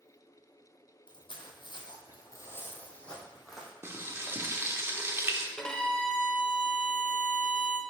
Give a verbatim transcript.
(no speech)